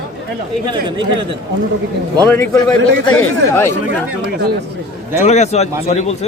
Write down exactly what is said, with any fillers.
বলেন ইকবাল ভাই কোথায় থাকে ভাই চলে গেছে সরি বলছে